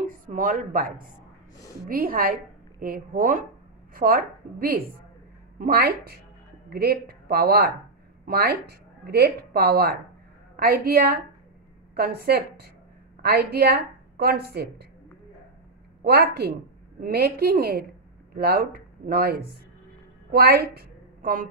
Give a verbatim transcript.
small birds. Beehive, a home for bees. Might, great power. Might, great power. Idea, concept. Idea, concept. Walking, making a loud noise. Quiet,